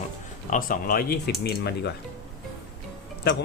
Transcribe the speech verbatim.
เอาสองร้อยยี่สิบมิลมาดีกว่าแต่ผม